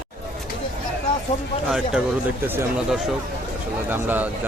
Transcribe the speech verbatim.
আর একটা গরু দেখতেছি আমরা দর্শক, আসলে আমরা